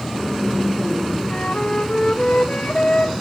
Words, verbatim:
(no speech)